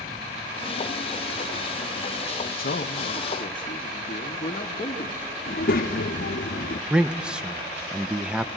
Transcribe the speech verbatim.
Some forces will not go there. Ring, sir, and be happy.